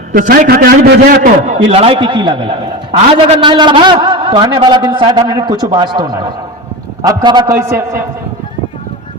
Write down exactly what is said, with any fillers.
तो साई खाते आज भेजे तो ये लड़ाई टिकी लगे। आज अगर ना लड़बा तो आने वाला दिन शायद हमें कुछ बाँच तो ना। अब कब कैसे